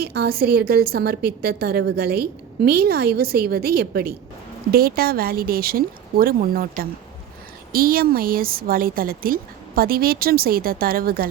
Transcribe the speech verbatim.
ஆசிரியர்கள் சமர்ப்பித்த தரவுகளை மீளாய்வு செய்வது எப்படி? டேட்டா வேலிடேஷன் ஒரு முன்னோட்டம். இ எம் ஐ எஸ் வலைத்தளத்தில் பதிவேற்றம் செய்த தரவுகளை